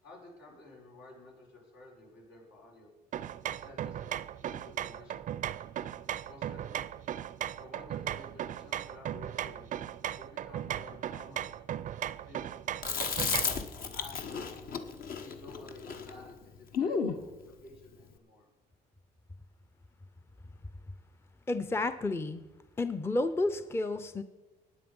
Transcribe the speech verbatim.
How do companies reward mentorship fairly with their value? That is a question. Also, I wonder if traditional collaboration will become more normal. This is no more automatic and dependent on location anymore. Exactly. And global skills